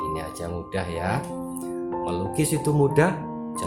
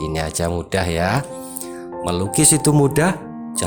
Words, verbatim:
Ini aja mudah ya. Melukis itu mudah,